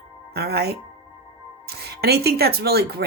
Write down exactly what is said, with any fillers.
All right. And I think that's really great.